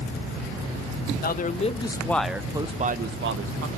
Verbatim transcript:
Now there lived a squire close by to his father's country.